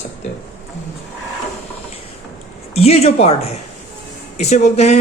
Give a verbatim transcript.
सकते हो। ये जो पार्ट है इसे बोलते हैं